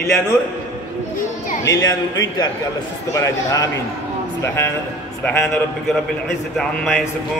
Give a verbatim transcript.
লিলিয়ানুর লিলিয়ানুর উইন্টারকে আল্লাহ সুস্থ বানায় দিন আমিন সুবহান সুবহান রাব্বিকা রাব্বিল ইজ্জাতি আম্মা ইয়াসিফুন